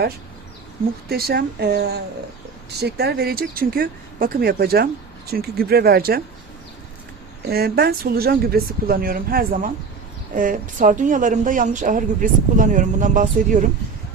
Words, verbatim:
Muhteşem e, çiçekler verecek çünkü bakım yapacağım. Çünkü gübre vereceğim. E, ben solucan gübresi kullanıyorum her zaman. E, sardunyalarımda yanmış ahır gübresi kullanıyorum. Bundan bahsediyorum.